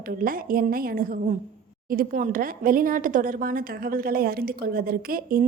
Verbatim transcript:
என்னை அணுகவும். இது போன்ற வெளிநாட்டு தொடர்பான தகவல்களை அறிந்து கொள்வதற்கு